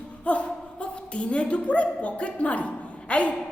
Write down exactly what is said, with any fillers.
দিনে দুপুরে পকেট মারি। এই